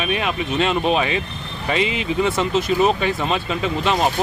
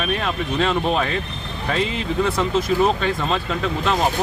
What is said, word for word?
आणि आपले जुने अनुभव आहेत. काही विघ्न संतोषी लोक, काही समाजकंटक मुद्दाम वापर